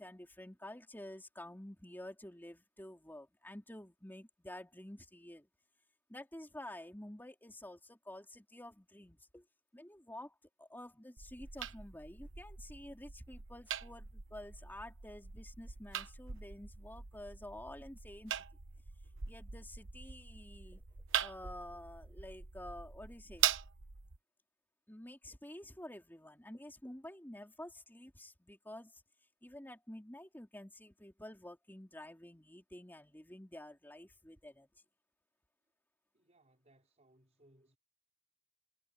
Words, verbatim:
and different cultures come here to live, to work, and to make their dreams real. That is why Mumbai is also called City of Dreams. When you walk off the streets of Mumbai, you can see rich people, poor people, artists, businessmen, students, workers, all in same city. Yet the city, uh, like uh, what do you say? Make space for everyone. And yes, Mumbai never sleeps because even at midnight you can see people working, driving, eating, and living their life with energy. Yeah, that sounds so